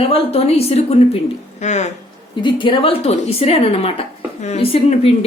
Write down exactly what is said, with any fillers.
తిరవలతోని ఇసురుకున్న పిండి, ఇది తిరవలతో ఇసిరానమాట. ఇసిరిన పిండి